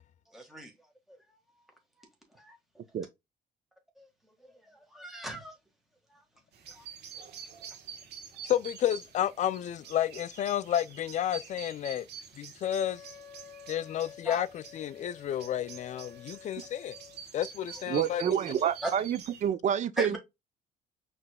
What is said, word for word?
Let's read. Okay. So because I'm, I'm just like, it sounds like Binyah is saying that because there's no theocracy in Israel right now, you can sin. That's what it sounds wait, like. Wait, why, why are you putting? Why are you putting?